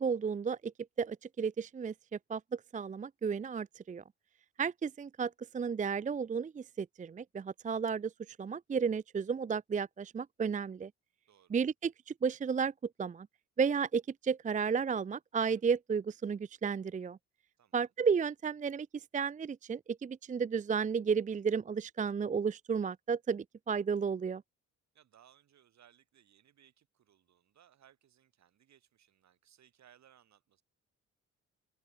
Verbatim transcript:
olduğunda ekipte açık iletişim ve şeffaflık sağlamak güveni artırıyor. Herkesin katkısının değerli olduğunu hissettirmek ve hatalarda suçlamak yerine çözüm odaklı yaklaşmak önemli. Doğru. Birlikte küçük başarılar kutlamak veya ekipçe kararlar almak aidiyet duygusunu güçlendiriyor. Tamam. Farklı bir yöntem denemek isteyenler için ekip içinde düzenli geri bildirim alışkanlığı oluşturmak da tabii ki faydalı oluyor. Ya daha önce özellikle yeni bir ekip kurulduğunda herkesin kendi geçmişinden kısa hikayeler anlatması